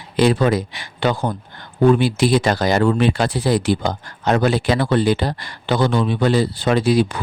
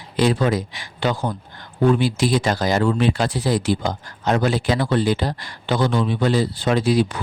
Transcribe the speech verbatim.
এরপরে তখন উর্মির দিকে তাকায় আর উর্মির কাছে যায় দীপা আর বলে কেন করলে এটা? তখন উর্মি বলে সরি দিদি